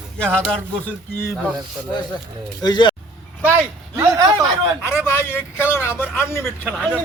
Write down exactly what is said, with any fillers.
ये हजार दो सौ की এই যে ভাই আরে ভাই এই খেলা আমার আনলিমিটেড খেলা